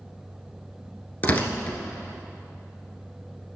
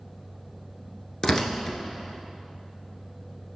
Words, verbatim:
(no speech)